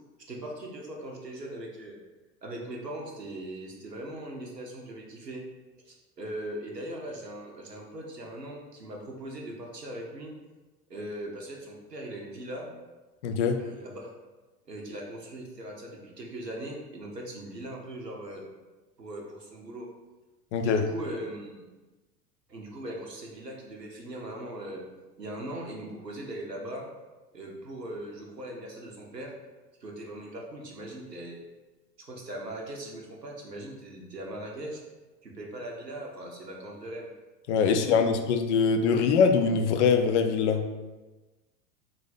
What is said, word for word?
J'étais parti deux fois quand j'étais jeune avec, euh, avec mes parents. C'était, c'était vraiment une destination que j'avais kiffé. Euh, et d'ailleurs, là, j'ai un, j'ai un pote il y a un an qui m'a proposé de partir avec lui. Euh, parce que son père, il a une villa Ok. euh, là-bas euh, qu'il a construit, et cetera de ça, depuis quelques années. Et donc, en fait, c'est une villa un peu genre euh, pour, euh, pour son boulot. Ok. Et du coup, euh, et du coup bah, il a construit cette villa qui devait finir normalement euh, il y a un an. Et il nous proposait d'aller là-bas euh, pour, euh, je crois, l'anniversaire de son père. Ce qui était vraiment hyper cool. T'imagines, t'es- je crois que c'était à Marrakech, si je me trompe pas. T'imagines, t'es, t'es à Marrakech, tu payes pas la villa. Enfin, c'est vacances de rêve. Ouais, et c'est un espèce de, de riad ou une vraie, vraie villa?